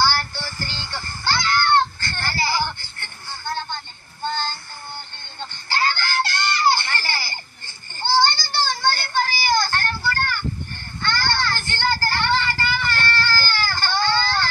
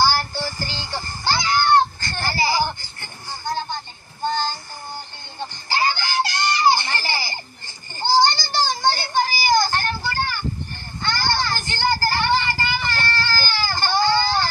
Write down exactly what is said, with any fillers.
One, two, three, go. Manok! Mali. Kalapate. One, two, three, go. Kalapate! Mali. Oh, ano doon? Mali parehas. Alam ko na. Ah, sila dalawa. Tama. Oh.